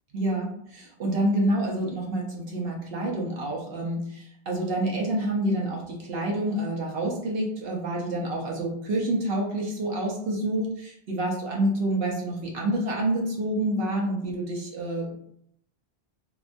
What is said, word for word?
Ja. Und dann genau also noch mal zum Thema Kleidung auch. Ähm, also deine Eltern haben dir dann auch die Kleidung, äh, da rausgelegt? Äh, war die dann auch also kirchentauglich so ausgesucht? Wie warst du angezogen? Weißt du noch, wie andere angezogen waren und wie du dich, äh